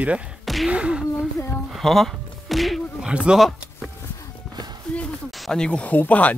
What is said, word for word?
이래? 일일구 불러주세요. 어? 일일구 좀... 벌써? 일일구 좀... 아니 이거 오빠 아니